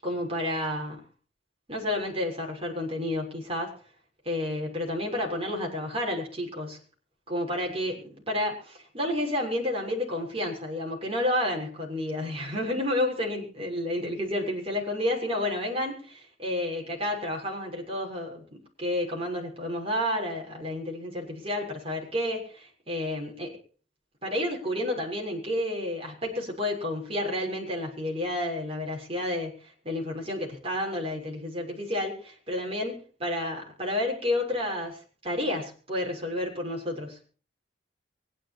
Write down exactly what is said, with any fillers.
como para no solamente desarrollar contenidos quizás, eh, pero también para ponerlos a trabajar a los chicos, como para que para darles ese ambiente también de confianza, digamos, que no lo hagan a escondidas, digamos, no me usen la inteligencia artificial a escondidas, sino bueno, vengan, eh, que acá trabajamos entre todos qué comandos les podemos dar a, a la inteligencia artificial para saber qué, eh, eh, para ir descubriendo también en qué aspectos se puede confiar realmente en la fidelidad, en la veracidad de, de la información que te está dando la inteligencia artificial, pero también para, para ver qué otras tareas puede resolver por nosotros.